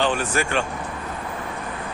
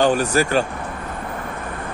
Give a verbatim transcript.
او للذكرى.